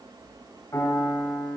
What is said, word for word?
(no speech)